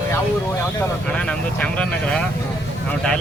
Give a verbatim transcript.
ಯಾವ ಊರು ಯಾವ ತಾಲೂಕು? ಅಣ್ಣ ನಮ್ಮದು ಚಾಮರಾಜನಗರ. ನಾವು